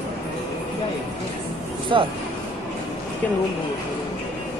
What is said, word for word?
Ustaz, chicken roll.